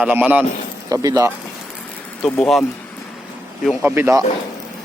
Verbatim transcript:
halamanan, kabila tubuhan, yung kabila